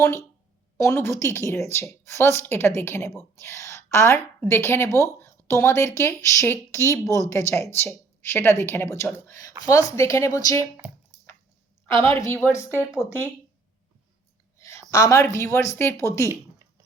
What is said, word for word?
অনুভূতি কী রয়েছে ফার্স্ট এটা দেখে নেব। আর দেখে নেব তোমাদেরকে সে কি বলতে চাইছে সেটা দেখে নেব। চলো ফার্স্ট দেখে নেব যে আমার ভিউয়ার্সদের প্রতি আমার ভিউয়ার্সদের প্রতি